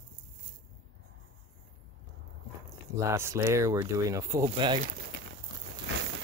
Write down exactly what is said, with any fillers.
Last layer, we're doing a full bag.